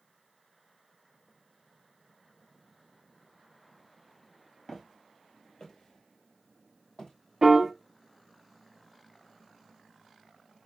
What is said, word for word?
(no speech)